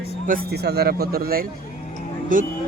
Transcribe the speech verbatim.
पस्तीस हजारापत्र जाईल. दूध